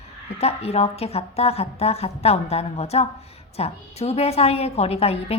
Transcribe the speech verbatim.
그러니까 이렇게 갔다 갔다 갔다 온다는 거죠. 자, 두 배 사이의 거리가 이백